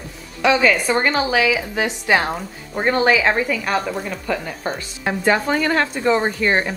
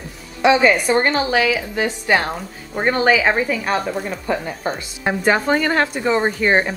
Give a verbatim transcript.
Okay, so we're gonna lay this down. We're gonna lay everything out that we're gonna put in it first. I'm definitely gonna have to go over here and